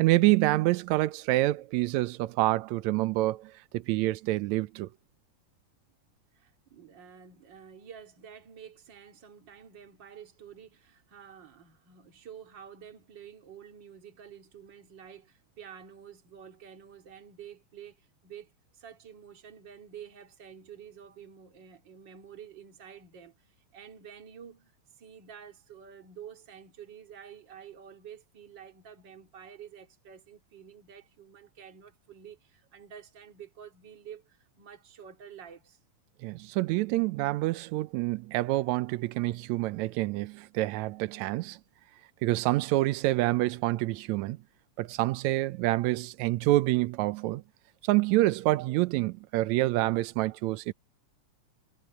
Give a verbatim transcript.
And maybe vampires collect rare pieces of art to remember the periods they lived through. Uh, uh, yes, that makes sense. Sometimes vampire story uh, show how them playing old musical instruments like pianos, volcanoes, and they play with such emotion when they have centuries of emo- uh, memories inside them. And when you see the, so, those centuries, I, I always feel like the vampire is expressing feeling that human cannot fully understand because we live much shorter lives. Yes. So, do you think vampires would n- ever want to become a human again if they had the chance? Because some stories say vampires want to be human, but some say vampires enjoy being powerful. So, I'm curious what you think a real vampires might choose if.